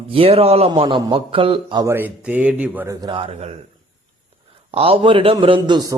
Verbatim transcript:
ஏராளமான மக்கள் அவரை தேடி வருகிறார்கள். அவரிடமிருந்து